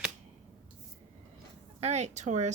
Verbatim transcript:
All right, Taurus.